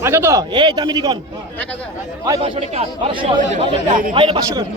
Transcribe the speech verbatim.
আচ্ছা তো এই দামি দিগন এক হাজার ভাই পাঁচশো টাকা বারোশো ভাই পাঁচশো